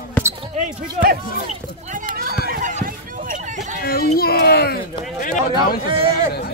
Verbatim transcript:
Hey, pick up. Hey, what?